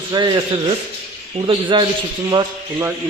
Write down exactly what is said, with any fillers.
Sıraya yatırırız. Burada güzel bir çiftim var. Bunlar